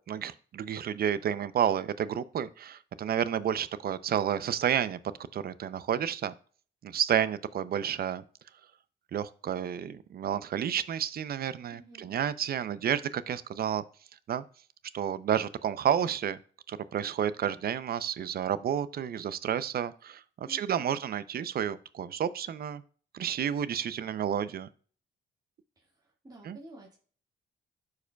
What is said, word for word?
многих других людей Tame Impala, этой группы, это, наверное, больше такое целое состояние, под которое ты находишься. Ну, состояние такое больше легкой меланхоличности, наверное, Мгм. принятия, надежды, как я сказал, да, что даже в таком хаосе, который происходит каждый день у нас из-за работы, из-за стресса, а, всегда Мгм. можно найти свою такую собственную, красивую действительно мелодию. Да, М, поняла